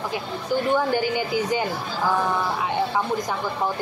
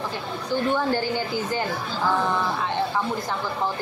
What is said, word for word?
Oke, tuduhan dari netizen uh, kamu disangkut pautin